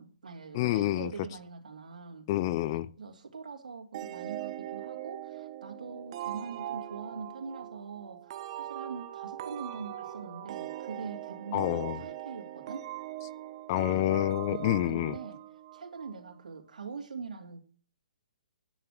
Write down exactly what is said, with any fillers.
음음음. 되게 그렇지. 많이 가잖아. 음음음음. 그래서 수도라서 거기 많이 가기도 하고 나도 대만을 좀 좋아하는 편이라서 사실 한 다섯 번 정도는 갔었는데 그게 대부분 어. 타이페이였거든. 어. 어 음음음. 그런데 최근에 내가 그 가오슝이라는